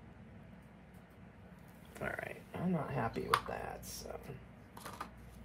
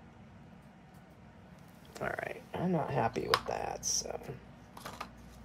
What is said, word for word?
All right, I'm not happy with that, so